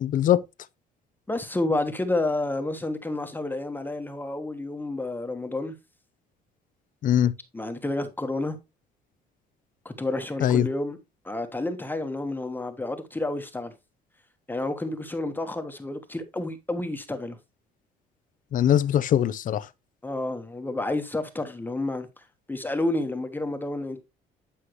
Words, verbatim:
بالظبط. بس وبعد كده مثلا، دي كان من أصعب الأيام عليا، اللي هو أول يوم رمضان. امم. بعد كده جت الكورونا، كنت بروح الشغل كل ايوه. يوم. آه، اتعلمت حاجة منهم، إن هما بيقعدوا كتير أوي يشتغلوا. يعني هو ممكن بيكون الشغل متأخر، بس بيقعدوا كتير أوي أوي يشتغلوا. الناس بتوع شغل الصراحة. اه، وببقى عايز أفطر، اللي هما بيسألوني لما جه رمضان: